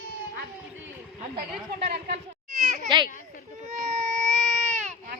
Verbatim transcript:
జై